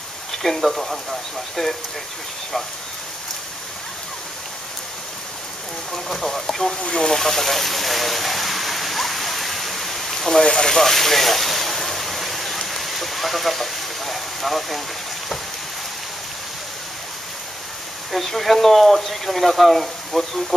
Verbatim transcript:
危険だと判断しまして中止します。この傘は強風用の傘で、えー、備えあれば憂いなし。ちょっと高かったですけどね、ななせんえんでした。えー、周辺の地域の皆さん、ご通行